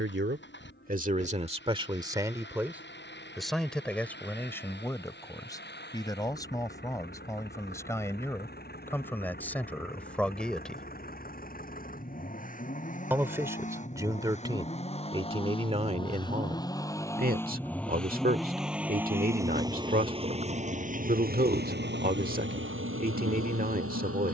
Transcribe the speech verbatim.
Europe, as there is an especially sandy place? The scientific explanation would, of course, be that all small frogs falling from the sky in Europe come from that center of frogeity. Hall of Fishes, June thirteenth, eighteen eighty-nine in Holland. Ants, August first, eighteen eighty-nine, Strasbourg. Little toads, August second, eighteen eighty-nine, Savoy.